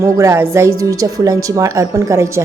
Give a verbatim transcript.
मोगरा, जाई जुईच्या फुलांची माळ अर्पण करायची आहे.